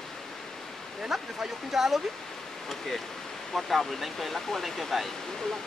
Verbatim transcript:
mais nag dafa yokk njaalo bi. ok portable dañ koy lakk wala dañ koy bàyyi. dañ ko lakk.